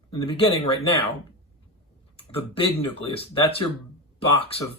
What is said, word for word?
in the beginning, right now, the big nucleus, that's your box of